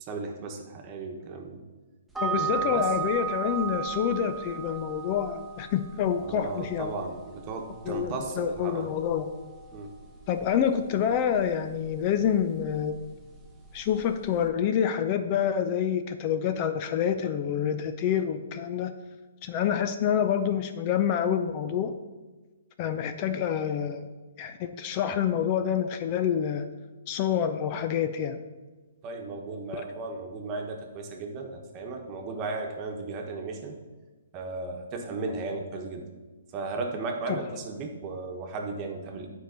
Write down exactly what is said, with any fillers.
بسبب الاحتباس الحراري والكلام ده. وبالذات لو بس العربية كمان سودة بتبقى الموضوع أو اه كحل يعني. طبعا بتقعد تمتص في بسبب الحر. الموضوع ده. مم. طب أنا كنت بقى يعني لازم آه، أشوفك توريلي حاجات بقى زي كتالوجات على الفلاتر والريداتير والكلام ده، عشان أنا حاسس إن أنا برضو مش مجمع أوي الموضوع، فمحتاج آه، يعني تشرح لي الموضوع ده من خلال آه، صور أو حاجات يعني. طيب موجود معايا طبعا، موجود معايا داتا كويسه جدا هتفهمك، موجود معايا كمان فيديوهات انيميشن آه، هتفهم منها يعني كويس جدا. فهرتب معاك ميعاد، طب اتصل بيك و- واحدد يعني نتقابل